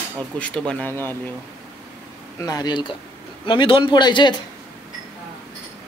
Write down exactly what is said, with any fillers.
और कुछ तो बनाने वाली हो नारियल का। मम्मी दोन फोडायचे आहेत।